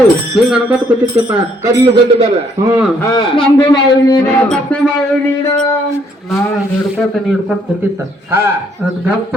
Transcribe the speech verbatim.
ಹಿಂಗ ಅನ್ಕೋತ ಕೂತಿತ್ತಪ್ಪ ಕರಿಲು ಗಂಡು ಮೇಲೆ ನಮ್ದು ಮೈ ನೀಡ ತಪ್ಪು ಮೈ ನೀಡ ನಾ ನೀಡ್ಕೋತ ನೀಡ್ಕೋತ ಕೂತಿತ್ತ ಅದ್ ಗಪ್ಪ